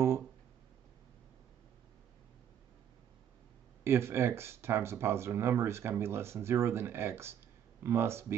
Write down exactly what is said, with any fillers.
if x times a positive number is going to be less than zero, then x must be